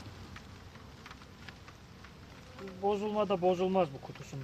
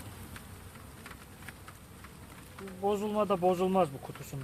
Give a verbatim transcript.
Bozulma da bozulmaz bu kutusunda.